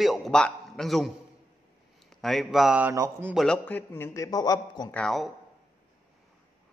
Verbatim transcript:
liệu của bạn đang dùng. Đấy, và nó cũng block hết những cái pop-up quảng cáo